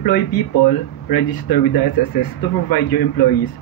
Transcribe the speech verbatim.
Employee people, register with the S S S to provide your employees